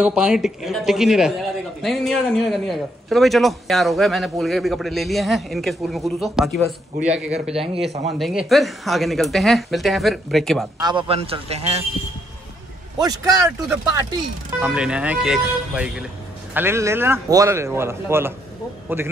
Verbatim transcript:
देखो पानी टिक टिक ही नहीं रहा है। नहीं नहीं आएगा नहीं आएगा नहीं आएगा। चलो भाई चलो यार हो गए, मैंने पूल के भी कपड़े ले लिए हैं, इनके स्कूल में खुद तो बाकी बस गुड़िया के घर पे जाएंगे, ये सामान देंगे, फिर आगे निकलते हैं, मिलते हैं फिर ब्रेक के बाद। अब अपन चलते हैं पुष्कर टू द पार्टी। हम लेने हैं केक भाई के लिए, ले ले लेना वो वाला ले वो वाला वो वाला वो दिखने